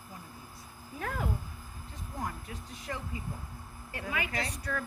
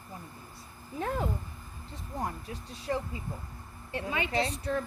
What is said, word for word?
one of these. No. Just one, just to show people. It might okay? disturb